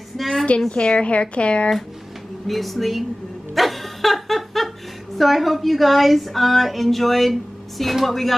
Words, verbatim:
skincare, hair care, muesli. So I hope you guys uh, enjoyed seeing what we got.